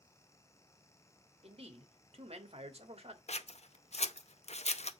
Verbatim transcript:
Indeed, two men fired several shots.